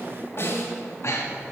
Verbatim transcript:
(no speech)